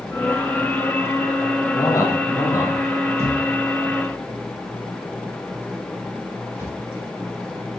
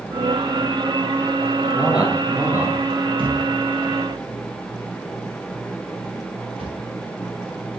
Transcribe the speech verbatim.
Mana? Mana?